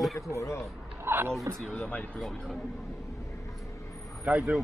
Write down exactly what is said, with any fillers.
Qualche toro, l'ho ucciso, mai più ho visto.